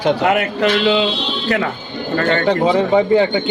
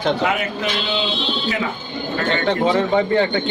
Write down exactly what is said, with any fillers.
আর একটা হইলো কেনা, একটা ঘরের পাইপে একটা